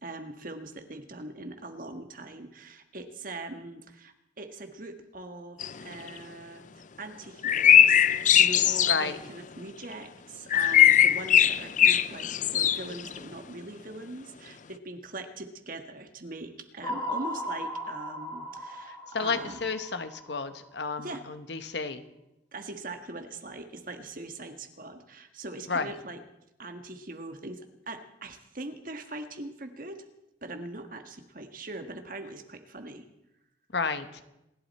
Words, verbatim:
um, films that they've done in a long time. It's um, it's a group of uh, anti-heroes, you know, all right. kind of rejects, and the ones that are kind of like sort of villains but not really villains. They've been collected together to make um, almost like um, so like uh, the Suicide Squad um, yeah. on D C. That's exactly what it's like. It's like the Suicide Squad. So it's kind right. of like anti-hero things. I, I think they're fighting for good, but I'm not actually quite sure. But apparently it's quite funny. Right.